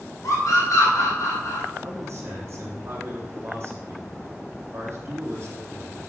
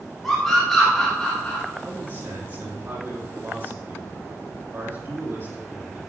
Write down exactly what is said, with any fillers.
Common sense and popular philosophy are dualistic.